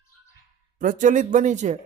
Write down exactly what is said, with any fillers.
પ્રચલિત બની છે